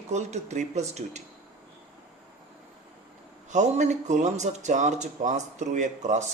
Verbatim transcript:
equal to three plus two t. How many coulombs of charge pass through a cross